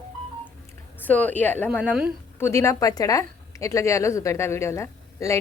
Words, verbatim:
So ఇలా మనం పుదీనా పచ్చడి ఎట్లా చేయాలో చూపెడతా వీడియోలో.